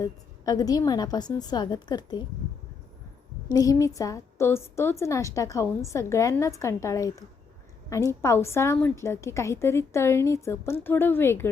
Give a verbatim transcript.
अगदी मनापासून स्वागत करते। नेहमीचा तोच तोच नाश्ता खाऊन सगळ्यांनाच कंटाळा येतो आणि पावसाळा म्हटलं की काहीतरी तळणीचं पण थोडं वेगळं